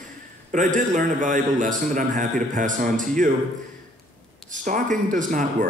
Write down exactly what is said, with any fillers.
But I did learn a valuable lesson that I'm happy to pass on to you. Stalking does not work.